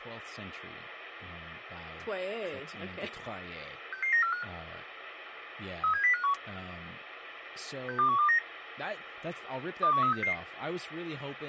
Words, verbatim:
twelfth century um, by Troyer. Okay. Troyer. Uh, yeah. Um, so that that's I'll rip that Band-Aid off. I was really hoping